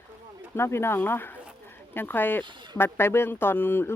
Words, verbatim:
เนาะพี่น้องเนาะยังค่อยบัดไปเบื้องตอน